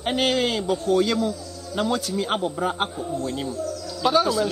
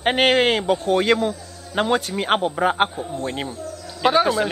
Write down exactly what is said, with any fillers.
ene boko yemu na motimi abobra akọ mwanim.